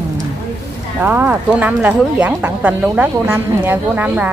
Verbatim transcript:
Đó, cô Năm là hướng dẫn tận tình luôn đó cô Năm, nhờ cô Năm là